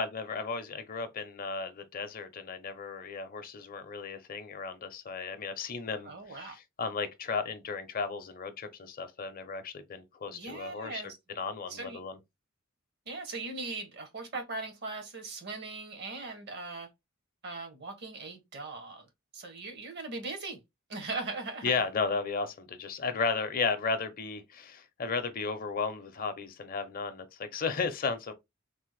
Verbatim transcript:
I've never I've always I grew up in, uh, the desert, and I never yeah, horses weren't really a thing around us, so I I mean, I've seen them Oh, wow. on, like, tra in during travels and road trips and stuff, but I've never actually been close to a horse or Yes. been on one, So let you alone yeah, so you need uh, horseback riding classes, swimming, and uh, uh, walking a dog. So you're you're gonna be busy. Yeah, no, that'd be awesome to just I'd rather yeah, I'd rather be I'd rather be overwhelmed with hobbies than have none. That's like so it sounds so